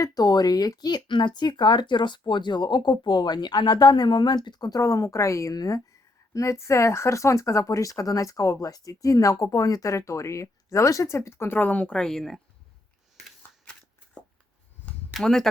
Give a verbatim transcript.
території, які на цій карті розподілу окуповані, а на даний момент під контролем України, це Херсонська, Запорізька, Донецька області, ті неокуповані території, залишаться під контролем України. Вони так